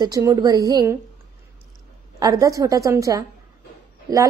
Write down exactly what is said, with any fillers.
तर चिमूटभर हिंग, अर्धा छोटा चमचा लाल